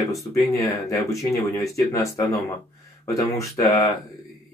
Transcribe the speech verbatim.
поступления для обучения в университет на астронома, потому что